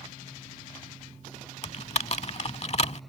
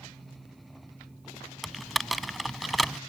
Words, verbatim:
(no speech)